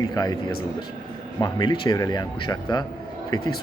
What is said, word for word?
ilk ayeti yazılıdır. Mahmeli çevreleyen kuşakta fetih